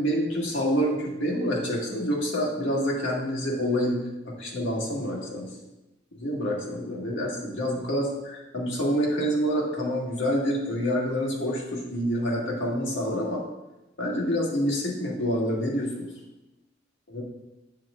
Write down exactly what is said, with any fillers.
Benim bütün savlarımı gütmeye mi uğraşacaksınız yoksa biraz da kendinizi olayın akışına dansa mı bıraksanız? Diye mi bıraksanız da? Ne dersiniz? Biraz bu kadar yani bu savunma mekanizmaları tamam güzeldir, önyargılarınız hoştur, iyidir, hayatta kalmanı sağlar ama bence biraz indirsek mi duaları? Ne diyorsunuz? Evet.